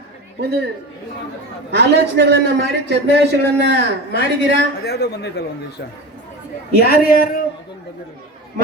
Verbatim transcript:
ಒಂದು ಆಲೋಚನೆಗಳನ್ನ ಮಾಡಿ ಛದ್ಮವೇಷಗಳನ್ನ ಮಾಡಿದೀರಾ? ಯಾರು ಯಾರು